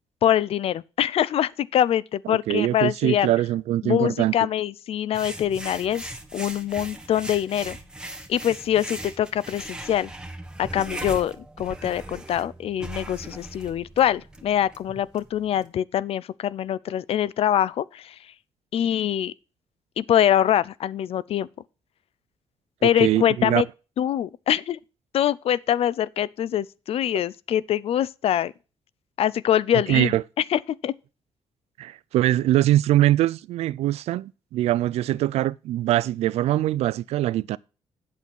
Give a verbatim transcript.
Por el dinero, básicamente, porque Okey, para okey, sí, estudiar claro, es un punto música, importante. medicina, veterinaria es un montón de dinero. Y pues sí o sí te toca presencial. A cambio, yo, como te había contado, eh, negocios estudio virtual. Me da como la oportunidad de también enfocarme en otras, en el trabajo y, y poder ahorrar al mismo tiempo. Pero y Okey, mira, cuéntame tú, tú cuéntame acerca de tus estudios, ¿qué te gusta? Así como el okey, violín. pues los instrumentos me gustan, digamos, yo sé tocar basi de forma muy básica la guitarra.